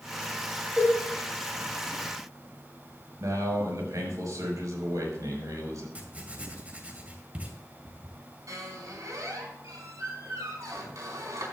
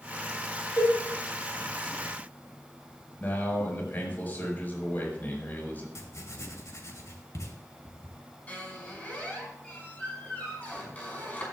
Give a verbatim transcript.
Now, in the painful surges of awakening, realism.